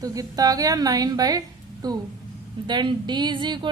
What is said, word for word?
तो कितना आ गया nine by two. Then D is equal